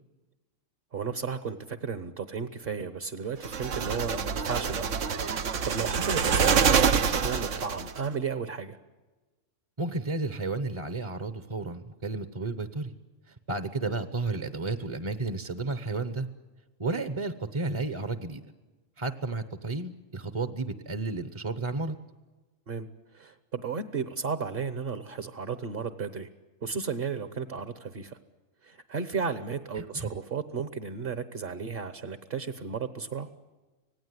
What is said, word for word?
هو أنا بصراحة كنت فاكر إن التطعيم كفاية، بس دلوقتي فهمت إن هو ما ينفعش ده. طب لو حصلت إصابة مثلًا أثناء الطعام، أعمل إيه أول حاجة؟ ممكن تنادي الحيوان اللي عليه أعراضه فورا وكلم الطبيب البيطري. بعد كده بقى طهر الأدوات والأماكن اللي استخدمها الحيوان ده، وراقب باقي القطيع لأي أعراض جديدة. حتى مع التطعيم الخطوات دي بتقلل الانتشار بتاع المرض. تمام. طب أوقات بيبقى صعب عليّا إن أنا ألاحظ أعراض المرض بدري، خصوصًا يعني لو كانت أعراض خفيفة. هل في علامات أو تصرفات ممكن إن أنا أركّز عليها عشان أكتشف المرض بسرعة؟